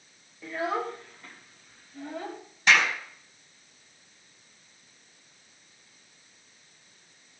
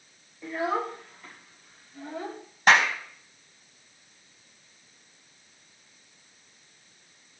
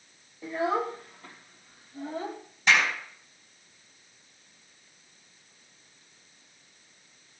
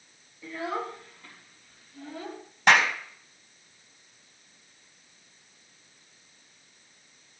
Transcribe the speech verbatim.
Hello? Hello?